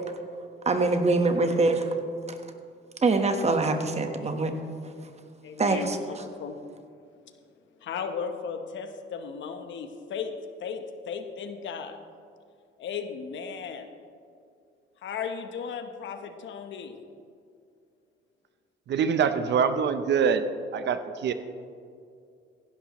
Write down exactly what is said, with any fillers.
I'm in agreement with it. And that's all I have to say at the moment. Thanks. Powerful testimony, faith, faith, faith in God. Amen. How are you doing, Prophet Tony? Good evening, Doctor Joy. I'm doing good. I got the kid.